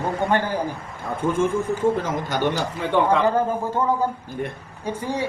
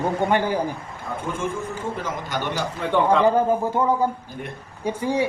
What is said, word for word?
ผมก็ไม่เลยอันนี้ชูชูชูชูชูไปน้องผมถ่ายโดนแล้วไม่ต้องกลับแล้วเดี๋ยวเบอร์โทรเรากันเอฟซี